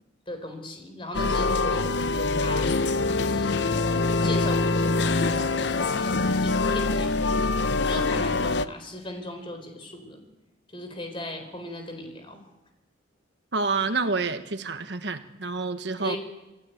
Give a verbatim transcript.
的东西，然后那边会介绍影片，就还蛮短的，十分钟就结束了，就是可以在后面再跟你聊。好啊，那我也去查看看，然后之后